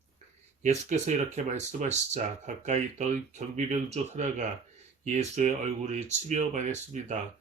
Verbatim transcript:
예수께서 이렇게 말씀하시자 가까이 있던 경비병 중 하나가 예수의 얼굴이 치며 말했습니다.